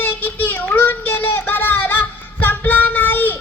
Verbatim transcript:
किती उडून गेले भरारा संपला नाही